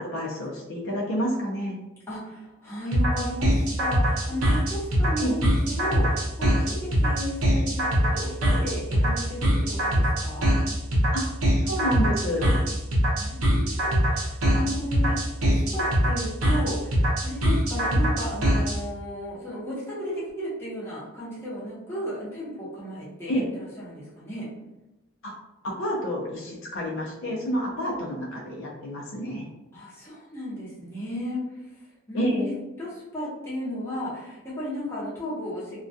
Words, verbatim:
アドバイスをしていただけますかね。あ、はい、わかりました。あの、テストの日を少しずつ選択してやってるってことですか？あ、そうなんです。あの、テストっていうと、あれですか、なんか、あの、そのご自宅でできるっていうような感じではなく、店舗を構えてやっええ。てらっしゃるんですかね？あ、アパートを一室借りまして、そのアパートの中でやってますね。あ、そうなんですね。うん、ヘッええ。ドスパっていうのは、やっぱりなんかあの頭部をしっ